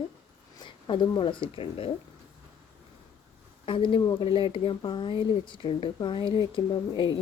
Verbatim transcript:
അതും മുളച്ചിട്ടുണ്ട്. അതിന് മുകളിലായിട്ട് ഞാൻ പായൽ വെച്ചിട്ടുണ്ട്. പായൽ വെക്കുമ്പം